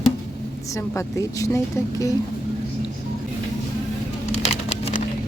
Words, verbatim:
Симпатичний такий.